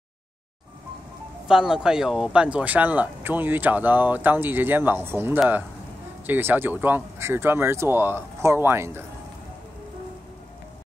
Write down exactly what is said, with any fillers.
翻了快有半座山了，终于找到当地这间网红的这个小酒庄，是专门做 port wine 的。